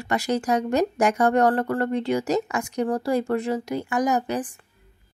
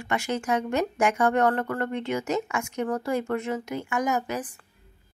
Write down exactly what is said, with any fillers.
পাশেই থাকবেন। দেখা হবে অন্য কোনো ভিডিওতে। আজকের মতো এই পর্যন্তই। আল্লাহ হাফেজ।